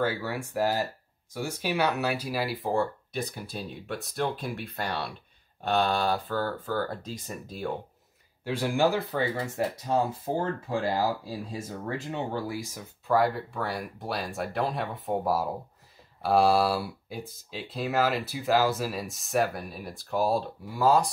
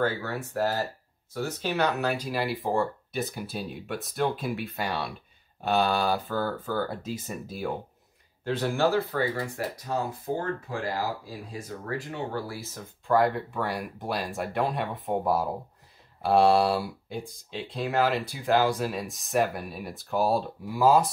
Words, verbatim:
fragrance that, so this came out in nineteen ninety-four, discontinued, but still can be found uh, for, for a decent deal. There's another fragrance that Tom Ford put out in his original release of Private brand Blends. I don't have a full bottle. Um, it's it came out in two thousand seven, and it's called Moss